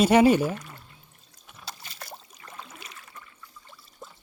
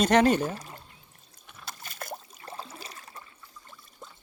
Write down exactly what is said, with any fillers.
มีแค่นี้เลย